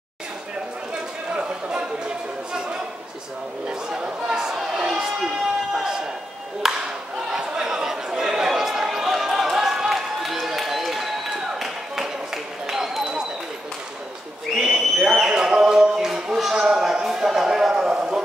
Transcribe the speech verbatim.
La seva de l'estiu passa que ha grabado que impulsa la quinta carrera para